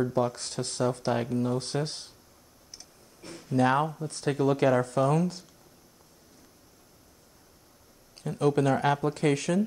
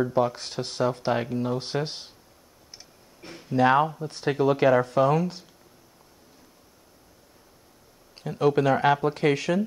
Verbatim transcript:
box to self-diagnosis. Now let's take a look at our phones and open our application.